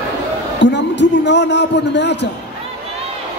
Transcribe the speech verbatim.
Kuna mtu mnaona hapo nimeacha?